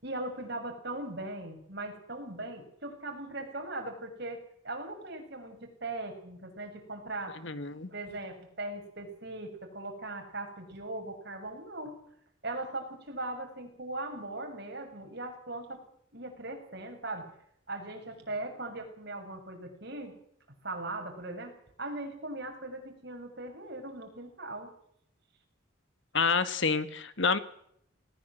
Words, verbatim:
E ela cuidava tão bem, mas tão bem, que eu ficava impressionada, porque ela não conhecia muito de técnicas, né? De comprar, Uhum. por exemplo, terra específica, colocar a casca de ovo ou carvão, não. Ela só cultivava assim com amor mesmo, e as plantas ia crescendo, sabe? A gente até, quando ia comer alguma coisa aqui, salada, por exemplo, a gente comia as coisas que tinha no terreiro, no quintal. Ah, sim. Na,